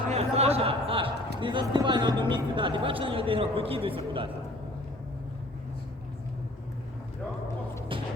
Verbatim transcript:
Саш, не заспівай на одному місці, да. Ти бачиш, на нього йде ігрок, викидуйся кудись.